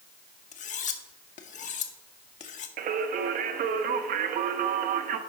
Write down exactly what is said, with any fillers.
(no speech)